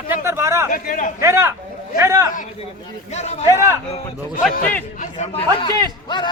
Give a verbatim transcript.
अठहत्तर बारह तेरह तेरह तेरह पच्चीस पच्चीस